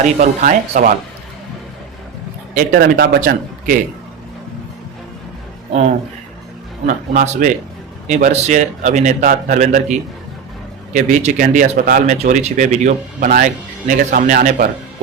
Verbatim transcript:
पर उठाएं सवाल। एक्टर अमिताभ बच्चन के उनासवें वर्षीय अभिनेता धर्मेंद्र की के बीच कैंडी अस्पताल में चोरी छिपे वीडियो बनाने के सामने आने पर